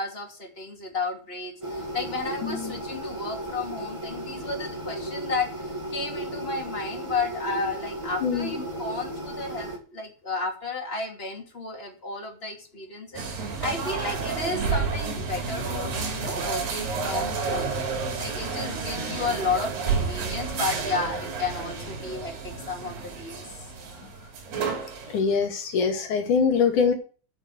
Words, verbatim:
hours of sittings without breaks. Like when I was switching to work from home thing, these were the questions that came into my mind. But uh, like after Mm. you've gone through the health, like uh, after I went through ev- all of the experiences, I feel like it is something better for me just working from home. Like it just gives you a lot of convenience, but yeah, it can also be hectic some of the days. Yes, yes. I think looking